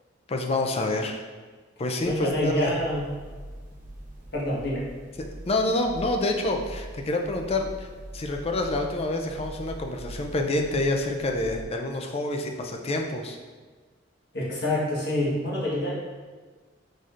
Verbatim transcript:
Pues vamos a ver. Pues sí, pues Pues ahí mira. ya, perdón, dime. Sí. No, no, no, no, de hecho, te quería preguntar si recuerdas la última vez dejamos una conversación pendiente ahí acerca de, de algunos hobbies y pasatiempos. Exacto, sí. Bueno, te quería